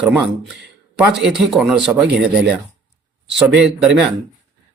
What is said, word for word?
क्रमांक पाच येथे कॉर्नर सभा घेण्यात आल्या. सभेदरम्यान